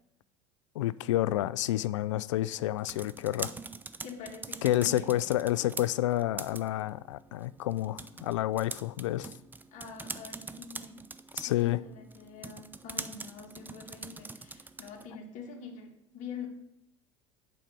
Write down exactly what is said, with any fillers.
Ulquiorra, sí, si mal no estoy, se llama así Ulquiorra. Que parece que él secuestra, él secuestra a la, a, como a la waifu de él. Ah, sí. Ay, no, yo fue re no, tienes que seguir viendo.